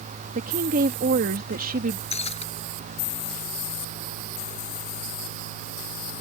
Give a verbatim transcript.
The king gave orders that she be